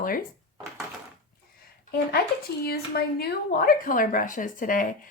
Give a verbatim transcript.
colors. And I get to use my new watercolor brushes today.